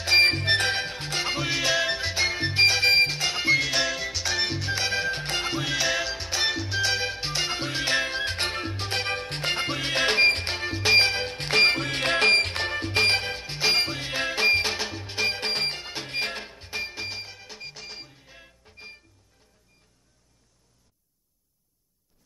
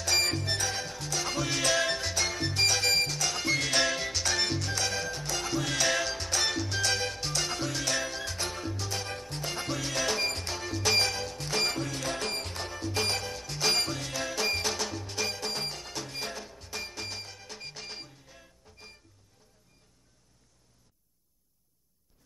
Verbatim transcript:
(no speech)